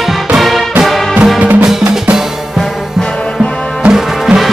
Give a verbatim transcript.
(no speech)